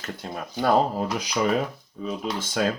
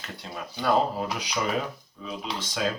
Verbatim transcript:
pretty map. Now I'll just show you. We'll do the same.